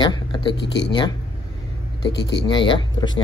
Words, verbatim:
ya, ada giginya, ada giginya ya, terusnya